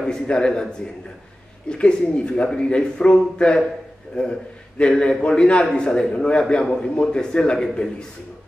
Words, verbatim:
a visitare l'azienda, il che significa aprire il fronte eh, delle collinari di Salerno. Noi abbiamo il Monte Stella che è bellissimo,